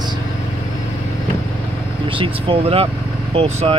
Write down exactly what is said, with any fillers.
Your seats folded up, both sides.